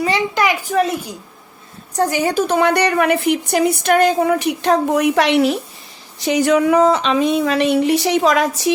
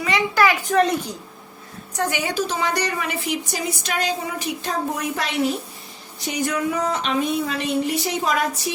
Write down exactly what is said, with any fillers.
মেনটা actually কি? আচ্ছা, যেহেতু তোমাদের মানে ফিফথ সেমিস্টারে কোনো ঠিকঠাক বই পাইনি, সেই জন্য আমি মানে ইংলিশেই পড়াচ্ছি।